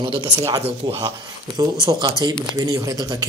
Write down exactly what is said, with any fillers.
wadada sida cadawku ahaa wuxuu soo qaatay madaxweynihii hore dalka